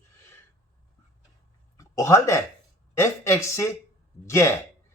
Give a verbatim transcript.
O halde f eksi g